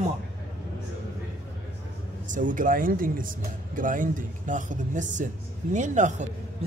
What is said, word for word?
نسوي جرايندنج اسمه جرايندنج، ناخذ من السن. منين ناخذ؟